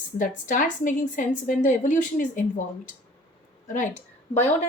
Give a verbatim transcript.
that starts making sense when the evolution is involved, right? Biodiversity